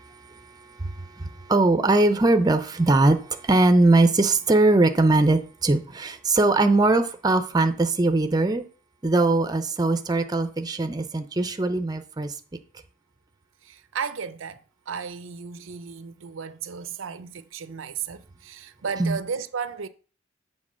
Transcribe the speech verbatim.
Oh, I've heard of that, and my sister recommended it too. So I'm more of a fantasy reader, though, uh, so historical fiction isn't usually my first pick. I get that. I usually lean towards uh, science fiction myself, but uh, this one really